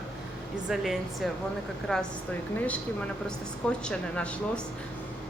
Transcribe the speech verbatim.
ізоленція. Вони якраз з тої книжки, в мене просто скотча не знайшлось.